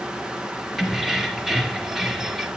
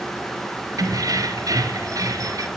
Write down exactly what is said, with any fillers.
(no speech)